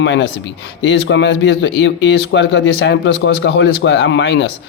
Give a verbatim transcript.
minus B, ए square minus B है तो ए ए square कर दिया साइन प्लस कॉस का होल स्क्वायर, अब माइनस